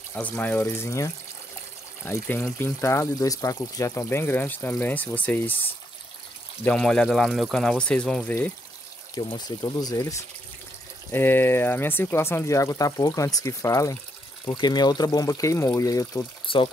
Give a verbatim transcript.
as maiorzinhas. Aí tem um pintado e dois pacus que já estão bem grandes também. Se vocês der uma olhada lá no meu canal, vocês vão ver que eu mostrei todos eles. É, a minha circulação de água tá pouco antes que falem, porque minha outra bomba queimou. E aí eu tô só